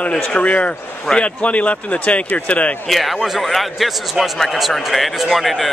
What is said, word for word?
in his career. Right. He had plenty left in the tank here today. Yeah, I wasn't. I, distance wasn't my concern today. I just wanted to